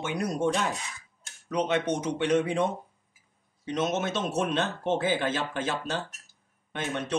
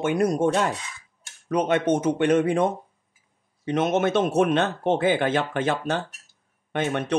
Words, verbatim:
ไปนึ่งก็ได้ลวกไอปูจุกไปเลยพี่น้องพี่น้องก็ไม่ต้องคนนะก็แค่ขยับขยับนะให้มันจ